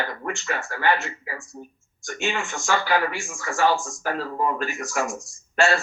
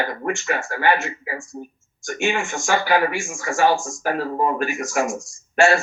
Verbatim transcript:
of witchcraft or magic against me. So even for such kind of reasons, Chazal suspended the law of B'dikas Chametz. That is